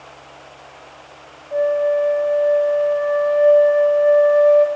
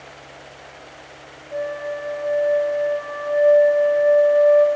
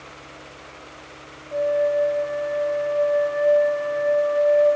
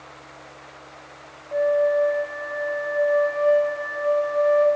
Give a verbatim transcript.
(no speech)